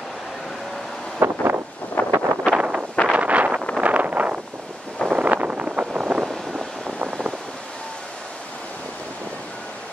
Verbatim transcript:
(no speech)